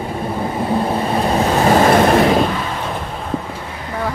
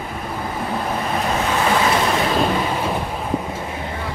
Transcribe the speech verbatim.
(no speech)